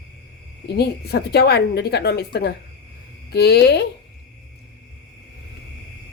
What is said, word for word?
Ini satu cawan, jadi Kak Nur ambil setengah. Okey.